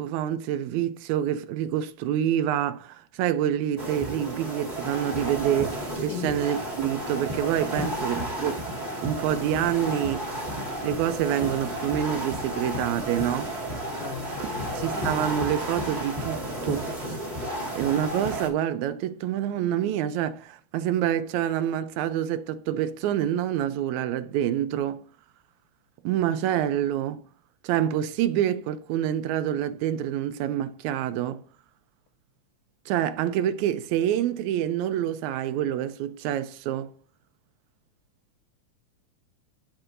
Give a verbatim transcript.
fa un servizio che f- ricostruiva, sai, quelli terribili che ti fanno rivedere le scene del delitto, perché poi penso che dopo un po' di anni le cose vengono più o meno desecretate, no? Ci stavano le foto di tutto. E una cosa, guarda, ho detto, Madonna mia, cioè, ma sembra che ci avevano ammazzato sette otto persone e non una sola là dentro. Un macello. Cioè, è impossibile che qualcuno è entrato là dentro e non si è macchiato. Cioè, anche perché se entri e non lo sai quello che è successo,